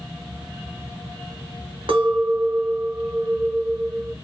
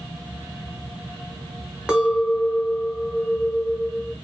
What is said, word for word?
(no speech)